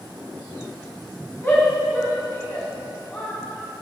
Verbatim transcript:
(no speech)